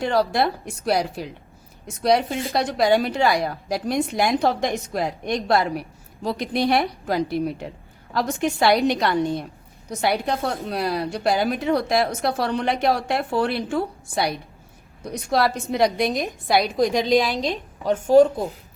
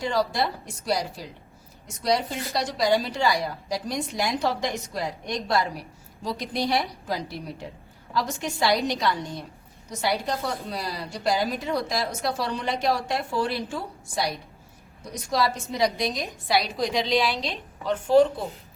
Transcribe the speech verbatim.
Of the square field. Square field का जो parameter आया that means length of the square एक बार में वो कितनी है ट्वेंटी मीटर। अब उसकी साइड निकालनी है तो साइड का जो पैरामीटर होता है उसका फॉर्मूला क्या होता है फोर इंटू साइड। तो इसको आप इसमें रख देंगे, साइड को इधर ले आएंगे और फोर को